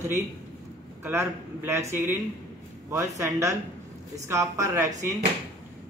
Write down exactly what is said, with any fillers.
three colour black सी green boys sandal, इसका अपर रैक्सीन